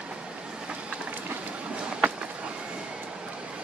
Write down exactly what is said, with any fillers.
(no speech)